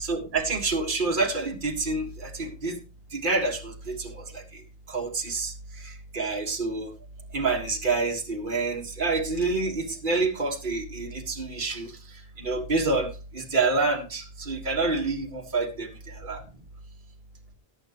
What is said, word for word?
So I think she was, she was actually dating. I think this the guy that she was dating was like a cultist guy. So him and his guys they went. Yeah, it really it nearly caused a, a little issue. You know, based on it's their land, so you cannot really even fight them in their land.